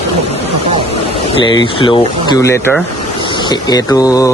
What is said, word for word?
ক্লেৰিফ্লো কিউলেটৰ এইটো